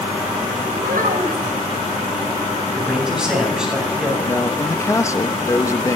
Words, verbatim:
The Queens of Sam are stuck together. Now, in the castle, there was a band.